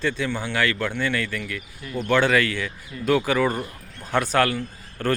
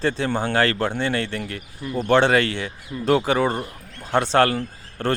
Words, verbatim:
थे महंगाई बढ़ने नहीं देंगे, वो बढ़ रही है। दो करोड़ हर साल रोज